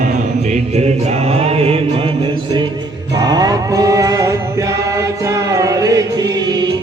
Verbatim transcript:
मिट जाए मन से पाप अत्याचार की